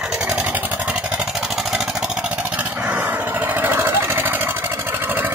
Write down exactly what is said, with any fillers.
(no speech)